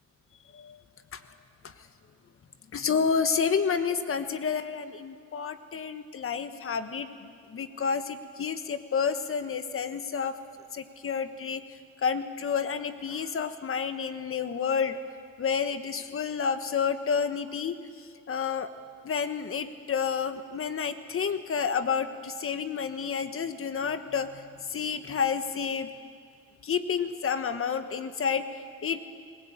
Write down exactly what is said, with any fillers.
So, saving money is considered an important life habit because it gives a person a sense of security, control, and a peace of mind in a world where it is full of certainty. Uh, when it uh, when I think uh, about saving money, I just do not uh, see it as a keeping some amount inside it